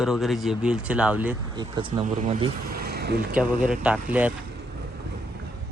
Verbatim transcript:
वगैरे जे बी एलचे लावलेत एकच नंबरमध्ये, उलक्या वगैरे टाकल्यात.